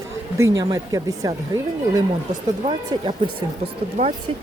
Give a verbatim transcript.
Диня мед п'ятдесят гривень, лимон по сто двадцять, апельсин по сто двадцять,